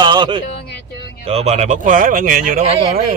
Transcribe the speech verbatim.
Chưa nghe chưa nghe. Trời bà này bốc phái, bà nghe nhiều đâu bốc phái.